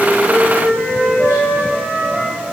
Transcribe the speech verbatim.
(no speech)